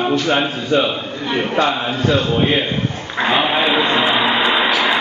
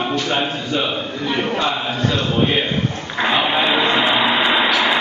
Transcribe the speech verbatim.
五是蓝紫色，淡蓝色活页，然后还有什么？